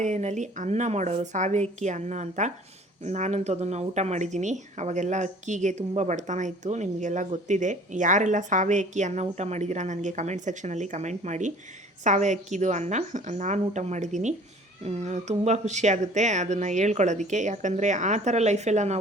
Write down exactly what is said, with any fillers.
ಸಾವೆನಲ್ಲಿ ಅನ್ನ ಮಾಡೋರು, ಸಾವೆ ಅಕ್ಕಿ ಅನ್ನ ಅಂತ. ನಾನಂತೂ ಅದನ್ನು ಊಟ ಮಾಡಿದ್ದೀನಿ. ಅವಾಗೆಲ್ಲ ಅಕ್ಕಿಗೆ ತುಂಬ ಬಡತನ ಇತ್ತು, ನಿಮಗೆಲ್ಲ ಗೊತ್ತಿದೆ. ಯಾರೆಲ್ಲ ಸಾವೆ ಅಕ್ಕಿ ಅನ್ನ ಊಟ ಮಾಡಿದ್ದೀರಾ ನನಗೆ ಕಮೆಂಟ್ ಸೆಕ್ಷನಲ್ಲಿ ಕಮೆಂಟ್ ಮಾಡಿ. ಸಾವೆ ಅಕ್ಕಿದು ಅನ್ನ ನಾನು ಊಟ ಮಾಡಿದ್ದೀನಿ. ತುಂಬ ಖುಷಿಯಾಗುತ್ತೆ ಅದನ್ನು ಹೇಳ್ಕೊಳ್ಳೋದಕ್ಕೆ, ಯಾಕಂದರೆ ಆ ಥರ ಲೈಫೆಲ್ಲ ನಾವು